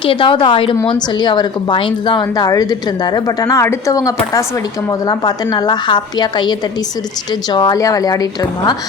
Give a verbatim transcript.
ஏதாவது ஆயிடுமோன்னு சொல்லி அவருக்கு பயந்து தான் வந்து அழுதுட்டு இருந்தார். பட் ஆனால் அடுத்தவங்க பட்டாசு வெடிக்கும் போதெல்லாம் பார்த்து நல்லா ஹாப்பியாக கையை தட்டி சிரிச்சுட்டு ஜாலியாக விளையாடிட்டு இருந்தான்.